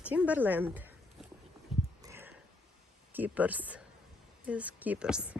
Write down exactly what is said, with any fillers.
Timberland. Keepers. Is Keepers.